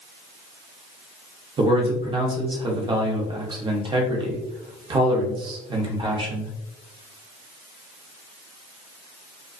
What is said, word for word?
The words it pronounces have the value of acts of integrity, tolerance, and compassion.